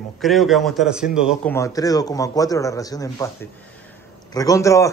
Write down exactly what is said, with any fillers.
Creo que vamos a estar haciendo dos coma tres, dos coma cuatro la ración de empaste. Recontra baja.